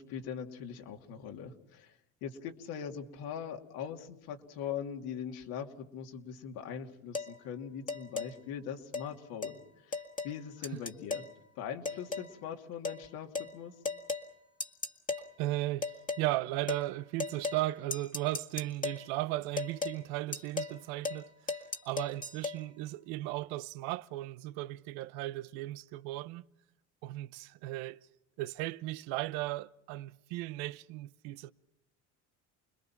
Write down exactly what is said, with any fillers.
spielt der natürlich auch 'ne Rolle. Jetzt gibt's da ja so paar Außenfaktoren, die den Schlafrhythmus so 'n bisschen beeinflussen können, wie zum Beispiel das Smartphone. Wie ist es denn bei dir? Beeinflusst dein Smartphone deinen Schlafrhythmus? Äh, ja, leider viel zu stark. Also, du hast den den Schlaf als einen wichtigen Teil des Lebens bezeichnet, aber inzwischen ist eben auch das Smartphone 'n super wichtiger Teil des Lebens geworden und, äh, es hält mich leider an vielen Nächten viel zu